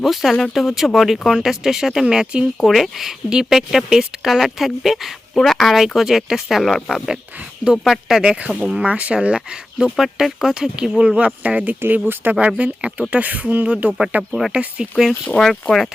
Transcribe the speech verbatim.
সালোয়ারটা হচ্ছে বডি কন্ট্রাস্টের সাথে ম্যাচিং করে ডিপ একটা পেস্ট কালার থাকবে, পুরো আড়াই গজে একটা সালোয়ার পাবেন। দোপাট্টা দেখাবো, মাশাআল্লাহ দোপাট্টার কথা কি বলবো, আপনারা দেখলেই বুঝতে পারবেন, এতটা সুন্দর দোপাট্টা, পুরাটা সিকোয়েন্স ওয়ার্ক করা।